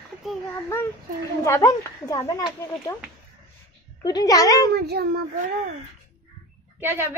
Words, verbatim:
যাবেন যাবেন আপনি কোথাও কোথাও যাবেন? জামা পরো কে যাবে?